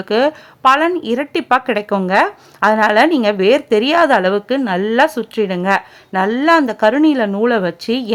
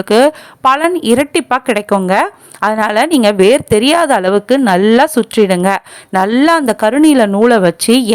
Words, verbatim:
பலன் இரட்டிப்பாக கிடைக்குங்க. அதனால் நீங்கள் வேர் தெரியாத அளவுக்கு நல்லா சுற்றிடுங்க. நல்லா அந்த கருநீல நூலை வச்சு